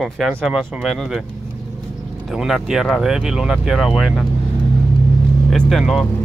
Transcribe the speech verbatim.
confianza más o menos de, de una tierra débil o una tierra buena. Este no.